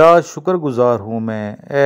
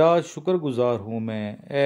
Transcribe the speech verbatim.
क्या शुक्रगुजार हूँ मैं।